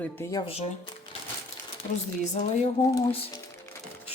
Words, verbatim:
Я вже розрізала його ось.